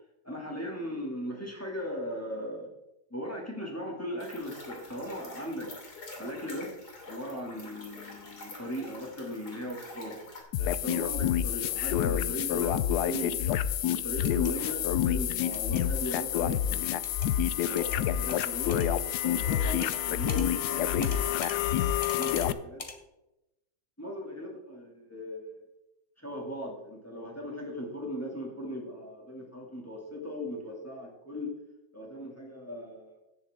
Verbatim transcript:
انا حاليا مفيش حاجه. هو انا اكيد مش بعمل كل الاكل، بس طالما عندك الاكل ده عباره عن طريقه اكتر من ان هي وصفات. Let me read sure for what life is to read the that one that is the best get what we are to see but we every that yeah معظم الاكلات آه، شبه بعض. انت لو هتعمل حاجه في الفرن لازم الفرن يبقى درجه حرارته متوسطه ومتوزعه على الكل. لو هتعمل حاجه